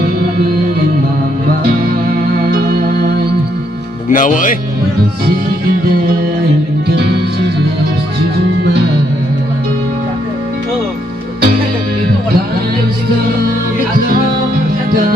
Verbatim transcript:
Bugnawa eh. Oo.